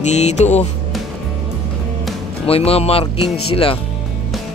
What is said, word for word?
Dito oh, may mga marking sila.